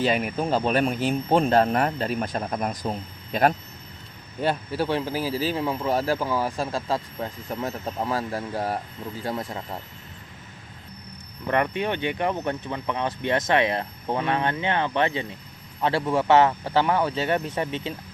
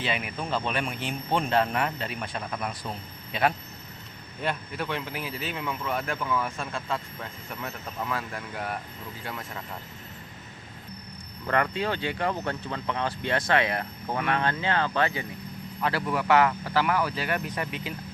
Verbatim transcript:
Ya ini tuh nggak boleh menghimpun dana dari masyarakat langsung, ya kan? Ya, itu poin pentingnya. Jadi memang perlu ada pengawasan ketat supaya sistemnya tetap aman dan nggak merugikan masyarakat. Berarti O J K bukan cuma pengawas biasa ya? Kewenangannya hmm. apa aja nih? Ada beberapa. Pertama, O J K bisa bikin